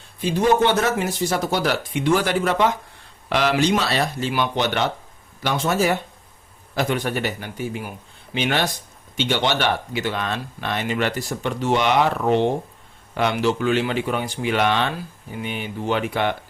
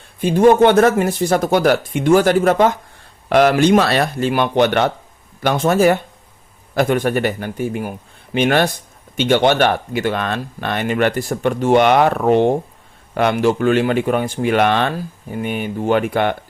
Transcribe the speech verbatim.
V dua kuadrat minus V satu kuadrat. V dua tadi berapa? Um, lima ya, lima kuadrat. Langsung aja ya. Eh, tulis aja deh, nanti bingung. Minus tiga kuadrat, gitu kan. Nah, ini berarti seperdua rho. Um, dua puluh lima dikurangi sembilan. Ini dua dika,